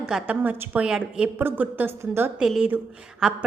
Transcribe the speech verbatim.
గతం మర్చిపోయాడు. ఎప్పుడు గుర్తొస్తుందో తెలీదు. అప్పుడు